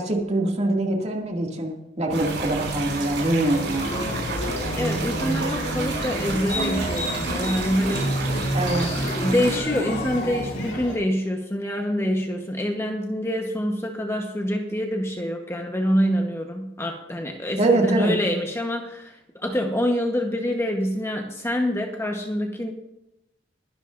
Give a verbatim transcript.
gerçek duygusunu dile getiremediği için belki de bu kadar utanmıyorlar. Bilmiyorum. Evet, insanlar kalıp da evliliğe evet. Değişiyor. İnsan değiş, bugün değişiyorsun, yarın değişiyorsun. Evlendin diye sonsuza kadar sürecek diye de bir şey yok. Yani ben ona inanıyorum. Artık hani eskiden evet, evet. öyleymiş ama atıyorum on yıldır biriyle evlisin. Yani sen de karşındaki